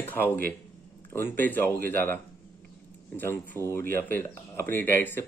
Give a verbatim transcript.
खाओगे उन पे जाओगे ज़्यादा, जंक फूड या फिर अपनी डाइट से